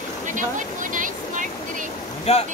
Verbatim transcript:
Madamot mo na smart dire.